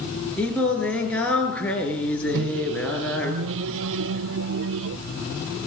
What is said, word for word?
People think I'm crazy, but I'm not.